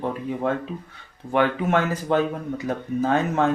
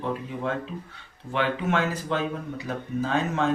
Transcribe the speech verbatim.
और ये Y to, तो Y to minus Y one मतलब नाइन माइनस